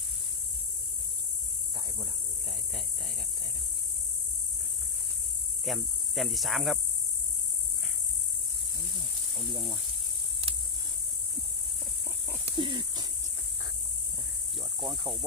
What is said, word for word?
ตายบุญละตายตายตายแล้วตายแล้วแต้มแต้มที่สามครับเอาเลี้ยงว่ะหยอดกองเขา